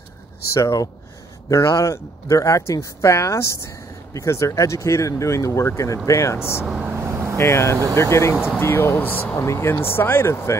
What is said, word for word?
So they're not, they're acting fast because they're educated and doing the work in advance, and they're getting to deals on the inside of things